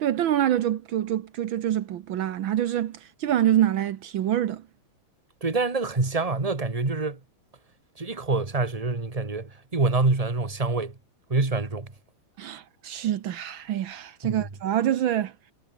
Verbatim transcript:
对，灯笼辣椒就就就就就就是不不辣，它就是基本上就是拿来提味儿的。对，但是那个很香啊，那个感觉就是就一口下去，就是你感觉一闻到那船的那种香味，我就喜欢这种。是的，哎呀，这个嗯主要就是